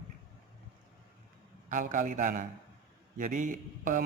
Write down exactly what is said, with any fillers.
alkali tanah. Jadi